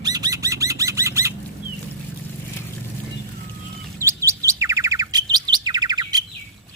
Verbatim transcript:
(no speech)